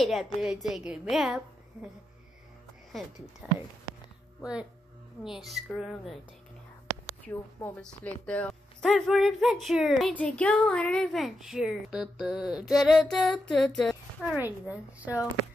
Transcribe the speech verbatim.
After I take a nap. I'm too tired. But yeah, screw it, I'm gonna take a nap. A few moments later. It's time for an adventure! Time to go on an adventure! Da, da, da, da, da, da. Alrighty then, so